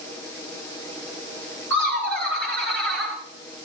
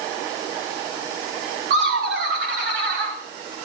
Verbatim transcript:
(no speech)